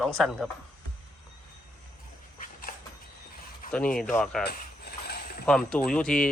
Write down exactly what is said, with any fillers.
น้องสันครับตัวนี้ดอกกับความตู้อยู่ที่